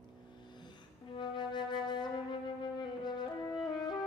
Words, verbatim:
(no speech)